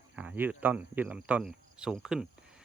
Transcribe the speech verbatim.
ยืดต้นยืดลำต้นสูงขึ้น